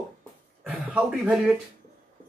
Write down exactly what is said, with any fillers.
how to evaluate?